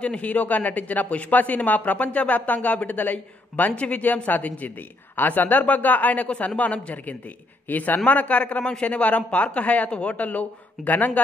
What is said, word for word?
అర్జున్ హీరోగా నటించిన పుష్ప సినిమా ప్రపంచవ్యాప్తంగా విడుదలై మంచి విజయం సాధించింది. ఆ సందర్భంగా ఆయనకు సన్మానం జరిగింది. ఈ సన్మాన కార్యక్రమం శనివారం పార్క్ హయాత్ హోటల్లో ఘనంగా